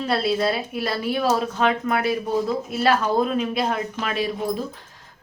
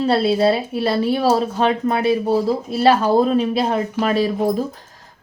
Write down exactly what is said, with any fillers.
ಅಲ್ಲಿದ್ದಾರೆ, ಇಲ್ಲ ನೀವು ಅವ್ರಿಗೆ ಹರ್ಟ್ ಮಾಡಿರ್ಬೋದು, ಇಲ್ಲ ಅವರು ನಿಮಗೆ ಹರ್ಟ್ ಮಾಡಿರ್ಬೋದು.